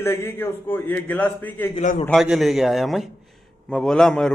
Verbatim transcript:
लगी कि उसको ये गिलास पी के एक गिलास उठा के ले गया आया मैं मैं बोला मैं